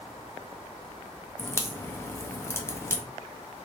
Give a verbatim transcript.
(no speech)